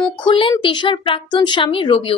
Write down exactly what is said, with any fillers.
মুখ খুললেন তিশার প্রাক্তন স্বামী রবিউল।